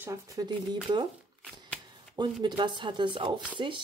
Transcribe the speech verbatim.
Für die Liebe. Und mit was hat es auf sich?